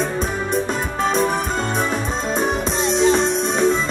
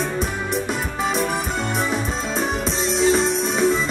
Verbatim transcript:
(no speech)